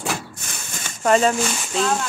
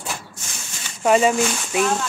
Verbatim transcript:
Salamin stain.